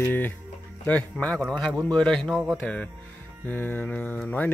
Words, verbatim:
Thì đây mã của nó hai bốn mươi đây, nó có thể nói